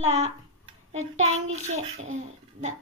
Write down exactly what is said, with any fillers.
rectangle shape.